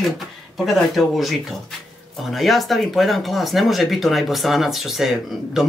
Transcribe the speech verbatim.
Pogledajte ovo žito. Ja stavim po jedan klas, ne može biti onaj Bosanac što se